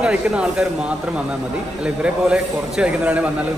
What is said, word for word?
കഴിക്കുന്ന ആൾക്കാർ മാത്രം വന്നാൽ മതി. അല്ല ഇവരെ പോലെ കുറച്ച് കഴിക്കുന്നവരാണെങ്കിൽ വന്നാൽ